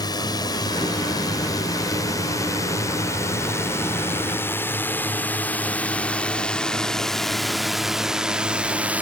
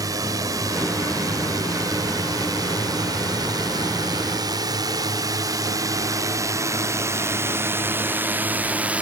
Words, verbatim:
(no speech)